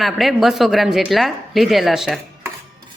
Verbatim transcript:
આપણે બસો ગ્રામ જેટલા લીધેલા છે।